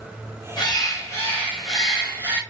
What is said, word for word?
(no speech)